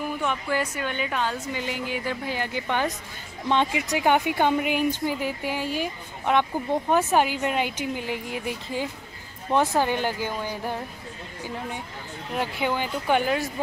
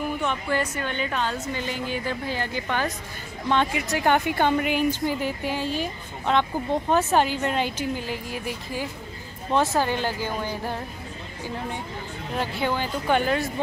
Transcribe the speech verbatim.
तो आपको ऐसे वाले टाल्स मिलेंगे इधर भैया के पास। मार्केट से काफ़ी कम रेंज में देते हैं ये, और आपको बहुत सारी वैरायटी मिलेगी। ये देखिए बहुत सारे लगे हुए हैं इधर, इन्होंने रखे हुए हैं। तो कलर्स